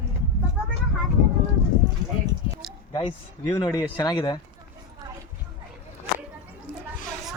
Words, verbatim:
Guys view ನೋಡಿ ಎಷ್ಟು ಚೆನ್ನಾಗಿದೆ.